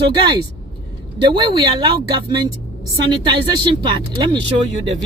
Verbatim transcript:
So guys, the way we allow government sanitization part, let me show you the video.